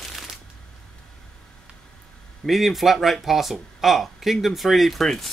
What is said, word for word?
Medium flat rate parcel. Ah, Kingdom three D prints.